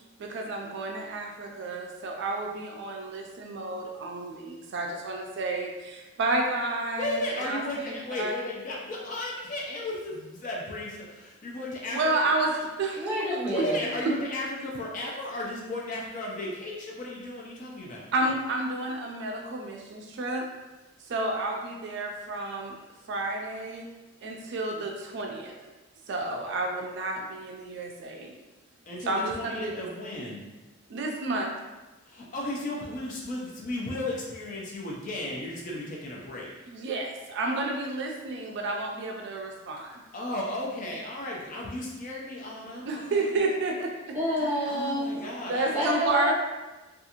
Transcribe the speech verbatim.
because I'm going to Africa, so I will be on listen mode only. So I just want to say bye, guys. Wait, wait, wait, wait, wait, wait. That brings you're going to Africa. Well, I was. Wait a minute. Are you going to Africa forever, or just going to Africa on vacation? What are you doing? What are you talking about? I'm I'm doing a medical missions trip, so I'll be there from Friday until the twentieth. So I will not be in the U S A. And so I'm just going to of when? This month. Okay, so we, we will experience you again. You're just going to be taking a break. Yes, I'm going to be listening, but I won't be able to respond. Oh, okay. All right. Oh, you scared me, Anna. Oh, my God. That's the part.